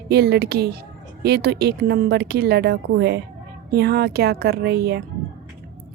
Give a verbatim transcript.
ये लड़की, ये तो एक नंबर की लड़ाकू है, यहाँ क्या कर रही है।